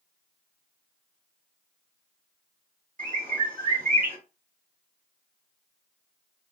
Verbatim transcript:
(no speech)